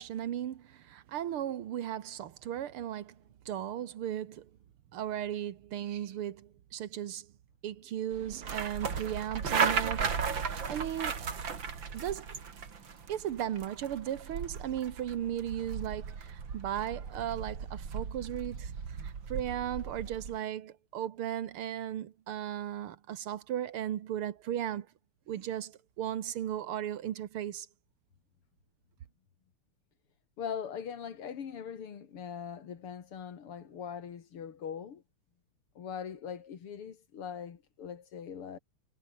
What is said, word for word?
I mean, I know we have software and like dolls with already things with such as E Qs and preamps and that. I mean, does is it that much of a difference? I mean, for you me to use like buy uh like a Focus Wreath preamp or just like open and uh, a software and put a preamp with just one single audio interface. Well, again, like I think everything uh, depends on like what is your goal. What I like if it is like let's say like